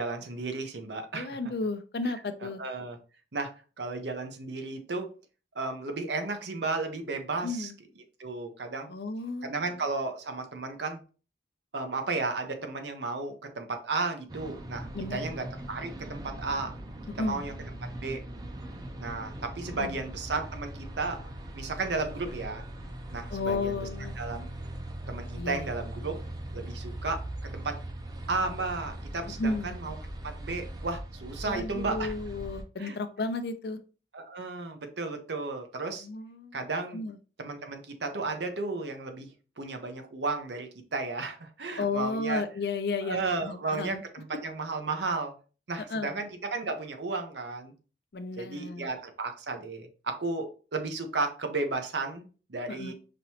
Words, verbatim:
Jalan sendiri sih, Mbak. Waduh, kenapa tuh? Heeh. Nah, kalau jalan sendiri itu, mmm, lebih enak sih, Mbak, lebih bebas Mhm. kayak gitu. Kadang Oh. kadang kan kalau sama temen kan, mmm, apa ya, ada temen yang mau ke tempat A gitu, nah kitanya Bener. nggak tertarik ke tempat A, kita Mhm. maunya ke tempat B. Nah, tapi sebagian Oh. besar temen kita misalkan dalam grup ya, nah sebagian besar Oh. dalam temen kita yang Iya. dalam grup lebih suka ke tempat A, Mbak, kita Mhm. sedangkan mau ke tempat B, wah susah itu, Mbak. Waduh, bentrok banget itu. Heeh, betul betul. Terus Oh, kadang mhm. temen-temen kita tuh ada tuh yang lebih punya banyak uang dari kita ya, Oh, maunya iya iya iya, heeh, paham maunya paham. ke tempat yang mahal-mahal. Nah, Heeh. sedangkan kita kan nggak punya uang kan. Jadi ya Bener. terpaksa deh. Aku lebih suka kebebasan dari Heeh.